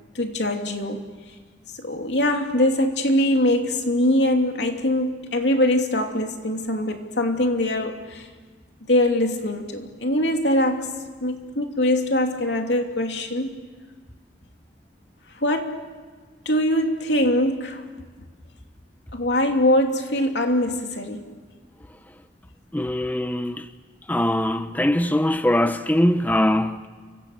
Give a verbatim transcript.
to judge you. So yeah, this actually makes me, and I think everybody stop listening some bit something they are they are listening to. Anyways, that asks makes me curious to ask another question. What do you think? Why words feel unnecessary? Mm, uh, Thank you so much for asking. Uh,